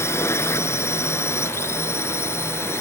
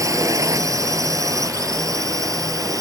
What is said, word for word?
(no speech)